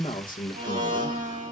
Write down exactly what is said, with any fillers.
Mouse in the phone.